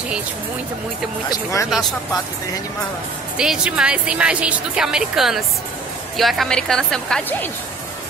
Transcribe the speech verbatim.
Gente, muita, muita, muita, Acho muita que não é gente. Dar sapato, que tem gente demais lá. Tem gente demais, tem mais gente do que Americanas. E olha que Americanas tem um bocado de gente.